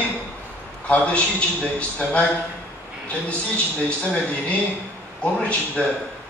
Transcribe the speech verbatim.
kardeşi için de istemek, kendisi için de istemediğini onun için de